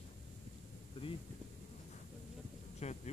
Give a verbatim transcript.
tri, četiri.